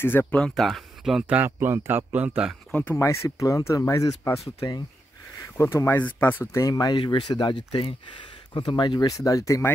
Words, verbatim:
precisa é plantar, plantar, plantar, plantar. Quanto mais se planta, mais espaço tem. Quanto mais espaço tem, mais diversidade tem. Quanto mais diversidade tem, mais